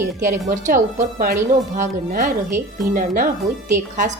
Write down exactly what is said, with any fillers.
ત્યારે મરચાં ઉપર પાણીનો ભાગ ના રહે, ભીના ના હોય તે ખાસ